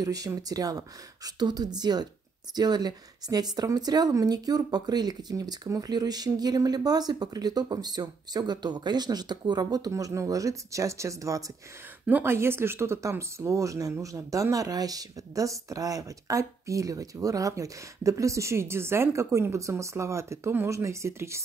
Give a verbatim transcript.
материалом. Что тут делать? Сделали снятие стройматериала, маникюр, покрыли каким-нибудь камуфлирующим гелем или базой, покрыли топом, все, все готово. Конечно же, такую работу можно уложиться час, час двадцать. Ну, а если что-то там сложное, нужно донаращивать, достраивать, опиливать, выравнивать, да плюс еще и дизайн какой-нибудь замысловатый, то можно и все три часа